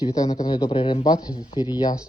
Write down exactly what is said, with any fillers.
Вітаю на каналі Добрий Рембат. В ефірі я,